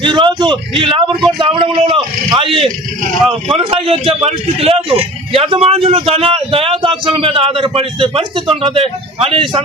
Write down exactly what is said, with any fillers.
ఈ రోజు ఈ లేబర్ కోర్టు అవడంలో అవి కొనసాగి వచ్చే పరిస్థితి లేదు. యజమానులు దయా దయాదాక్షల మీద ఆధారపడితే పరిస్థితి ఉంటుంది అని